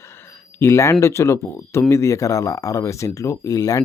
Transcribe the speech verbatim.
ఈ ల్యాండ్ వచ్చేలోపు తొమ్మిది ఎకరాల అరవై సెంట్లు. ఈ ల్యాండ్